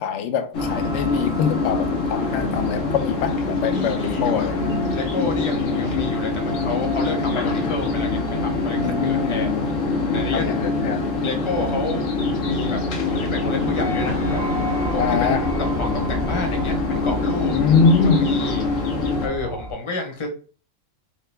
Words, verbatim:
ขายแบบขายได้ดีขึ้นหรือเปล่าแบบตามห้างตามอะไรก็มีป่ะแบบไปแบบรีโก้เลยเลโก้ที่ยังยังมีอยู่เลยแต่มันเขาเขาเลิกทำไปที่เคิร์ฟไปแล้วเนี่ยไปทำไปสักเดือนแทนในนี้เลโก้เขามีแบบที่เป็นคนเล่นผู้ใหญ่ด้วยนะพวกที่เป็นดอกของตกแต่งบ้านอย่างเงี้ยเป็นกรอบรูปก็มีเออผมผมก็ยังซื้อ